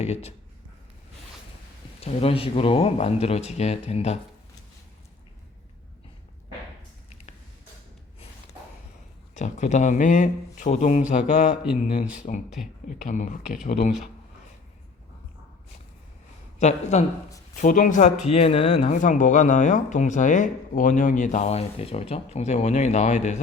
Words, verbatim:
되겠죠. 자, 이런 식으로 만들어지게 된다. 자, 그 다음에 조동사가 있는 수동태 이렇게 한번 볼게요. 조동사. 자, 일단 조동사 뒤에는 항상 뭐가 나와요? 동사의 원형이 나와야 되죠. 그죠? 동사의 원형이 나와야 돼서